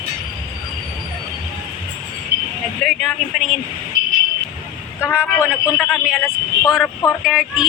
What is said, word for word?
Nag-blurred ang aking paningin. Kahapon, nagpunta kami alas four thirty.